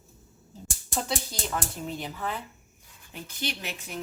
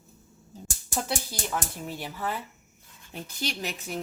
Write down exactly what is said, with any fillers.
Put the heat onto medium-high and keep mixing